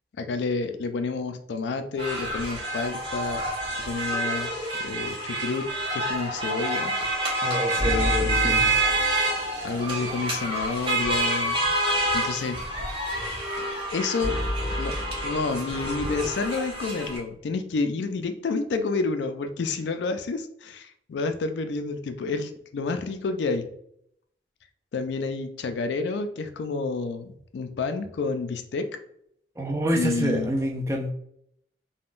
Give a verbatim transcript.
Acá le, le ponemos tomate, le ponemos palta, le ponemos eh, chucrut, que es como cebolla. Ah, ok, ok. Eh, algunos le ponen zanahoria. Entonces, eso, no, no ni, ni pensarlo en comerlo. Tienes que ir directamente a comer uno, porque si no lo haces, vas a estar perdiendo el tiempo. Es lo más rico que hay. También hay chacarero, que es como un pan con bistec. Oh, esa se y me encanta.